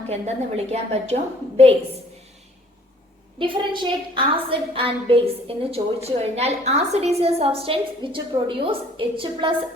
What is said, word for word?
എന്തെന്ന് വിളിക്കാൻ പറ്റും? Base. Differentiate acid and base എന്ന് ചോദിച്ചു കഴിഞ്ഞാൽ acid is A substance which produce H plus